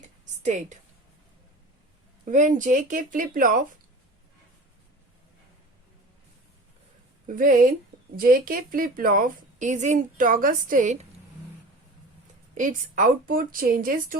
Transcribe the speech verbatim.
state. When J K flip-flop, when J K flip-flop is in toggle state, its output changes to